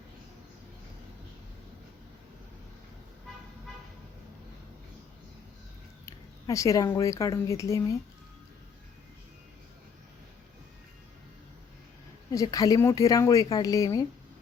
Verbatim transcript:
अशी रांगोळी काढून घेतली मी. म्हणजे खाली मोठी रांगोळी काढली आहे मी.